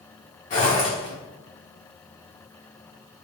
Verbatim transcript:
(no speech)